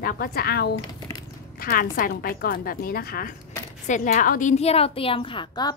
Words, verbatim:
เราก็จะเอาถ่านใส่ลงไปก่อนแบบนี้นะคะเสร็จแล้วเอาดินที่เราเตรียมค่ะก็